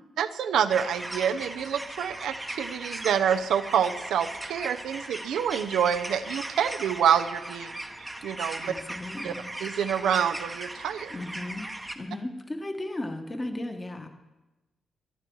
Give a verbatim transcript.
That's another idea. Maybe look for activities that are so-called self-care, things that you enjoy that you can do while you're being, you know, but you know, isn't around or you're tired. Mhm. Mhm. Good idea. Good idea. Yeah.